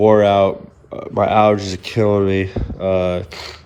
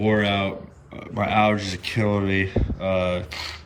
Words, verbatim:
wore out. Uh, my allergies are killing me. Uh,